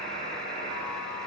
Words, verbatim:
(no speech)